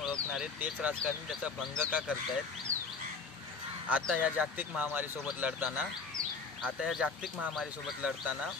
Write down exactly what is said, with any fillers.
ओळखणारे तेच राजकारणी त्याचा भंग का करतायत? आता या जागतिक महामारीसोबत लढताना आता या जागतिक महामारीसोबत लढताना